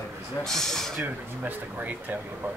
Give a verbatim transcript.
Dude, you missed a great tailgate party.